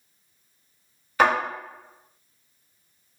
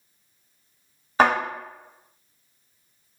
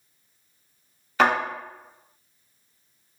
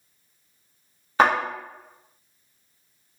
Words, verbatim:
(no speech)